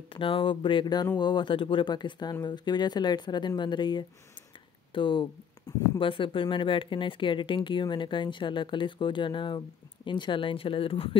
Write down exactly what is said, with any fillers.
इतना ब्रेकडाउन हुआ हुआ था जो पूरे पाकिस्तान में, उसकी वजह से लाइट सारा दिन बंद रही है। तो बस फिर मैंने बैठ के ना इसकी एडिटिंग की, मैंने कहा इंशाल्लाह कल इसको जो है ना इंशाल्लाह इंशाल्लाह ज़रूर